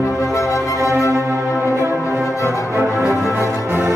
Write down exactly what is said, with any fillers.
(no speech)